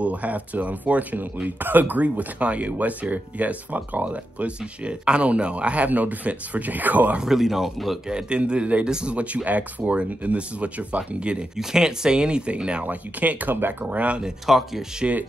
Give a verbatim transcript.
will have to unfortunately agree with Kanye West here. Yes, fuck all that pussy shit. I don't know. I have no defense for J. Cole. I really don't. Look, at the end of the day, this is what you asked for, and, and this is what you're fucking getting. You can't say anything now. Like, you can't come back around and talk your shit